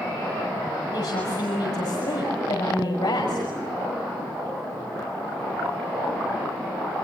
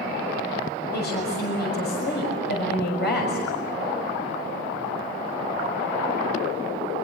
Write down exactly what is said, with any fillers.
They shall see me to sleep, that I may rest.